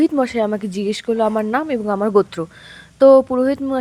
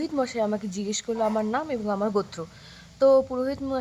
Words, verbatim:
পুরোহিত মশাই আমাকে জিজ্ঞেস করলো আমার নাম এবং আমার গোত্র। তো পুরোহিত